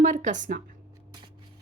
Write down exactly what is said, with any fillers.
Markasna.